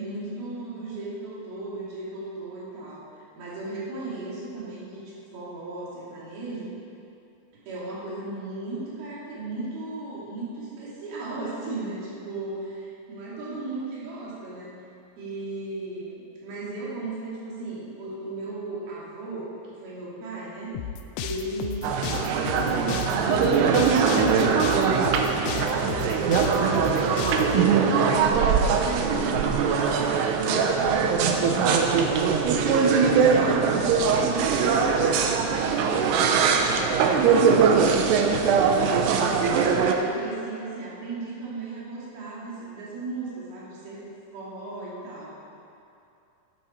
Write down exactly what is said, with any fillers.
em tudo, do jeito que eu tô, do dia que eu tô e tal. Mas eu reconheço também que, tipo, forró, sertanejo é uma coisa muito, caracter... muito, muito especial, assim, né? Tipo, não é todo mundo que gosta, né? E... Mas eu, como fui, tipo assim, o, o meu avô, que foi meu pai, né? Ele... cresci assim, aprendi também a gostar desse, dessas músicas, sabe? De ser forró e tal.